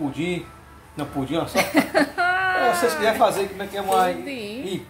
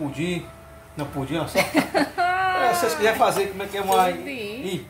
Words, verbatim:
Pudim. Não, pudim, ó, só. É, se vocês quiserem fazer, como é que é uma.